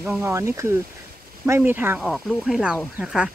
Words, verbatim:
งองอนี่คือไม่มีทางออกลูกให้เรานะคะ